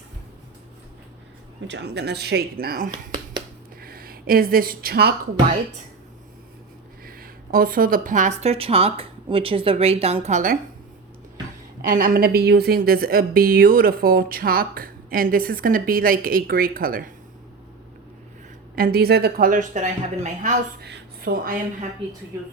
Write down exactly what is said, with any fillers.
which I'm gonna shake now, is this chalk white. Also the plaster chalk, which is the Rae Dunn color. And I'm gonna be using this a beautiful chalk, and this is gonna be like a gray color. And these are the colors that I have in my house, so I am happy to use